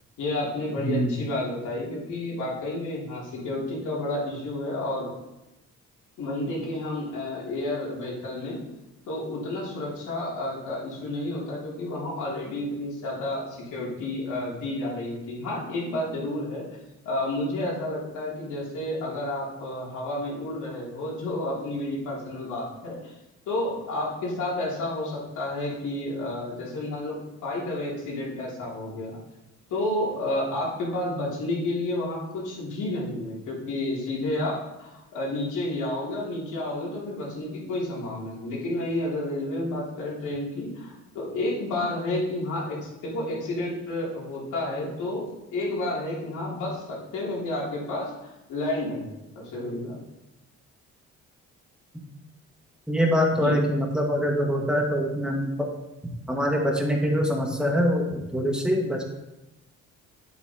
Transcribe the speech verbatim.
ये आपने बड़ी अच्छी बात बताई क्योंकि वाकई में हाँ सिक्योरिटी का बड़ा इशू है। और वहीं देखें हम एयर व्हीकल में तो उतना सुरक्षा अ, का इशू नहीं होता क्योंकि वहाँ ऑलरेडी इतनी ज़्यादा सिक्योरिटी दी जा रही होती है। हाँ एक बात जरूर है, अ, मुझे ऐसा लगता है कि जैसे अगर आप अ, हवा में उड़ रहे हो, जो अपनी मेरी पर्सनल बात है, तो आपके साथ ऐसा हो सकता है कि अ, जैसे मान लो बाई द वे एक्सीडेंट ऐसा हो गया, तो अ, आपके पास बचने के लिए वहां कुछ भी नहीं है क्योंकि सीधे आप अ, नीचे ही आओगे, और नीचे आओगे तो फिर बचने की कोई संभावना नहीं। लेकिन वहीं अगर रेलवे में बात करें ट्रेन की, तो एक बार है कि हाँ एक्स, देखो एक्सीडेंट होता है तो एक बार है कि हाँ बच सकते हो कि आपके पास लैंड है, सबसे बड़ी बात। ये बात तो है जी। कि मतलब अगर जो होता है तो उसमें हम- हमारे बचने की जो समस्या है वो थोड़ी सी बच